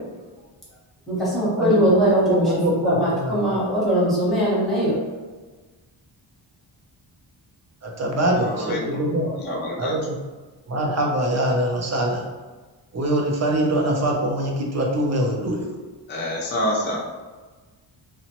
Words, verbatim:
Nikasema kweli, wallahi watu wameshavuka watu kama watu wanamsomea namna hiyo. Hata bado marhaba ya ahlan wa sahlan. Huyo ni Farid anafaa kwa mwenyekiti wa tume huyo. Eh, sawa sawa.